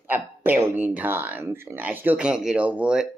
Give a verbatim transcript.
a billion times, and I still can't get over it.